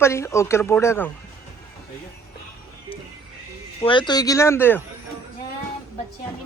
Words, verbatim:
ਭਾਜੀ okay report ਹੈ ਕੰਮ ਸਹੀ ਹੈ। ਓਏ ਤੁਸੀਂ ਕੀ ਲੈਂਦੇ ਹੋ? ਮੈਂ ਬੱਚਿਆਂ ਦੀ